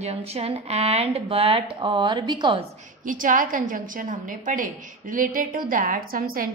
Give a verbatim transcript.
Conjunction and, but और because, ये चार कंजंक्शन हमने पढ़े। Related to that some